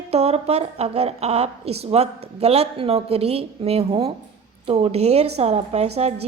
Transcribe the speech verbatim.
तौर पर अगर आप इस वक्त गलत नौकरी में हो तो ढेर सारा पैसा